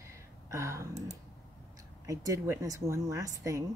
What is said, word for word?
Um, I did witness one last thing.